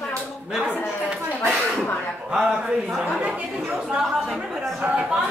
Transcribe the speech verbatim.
Ah, quindi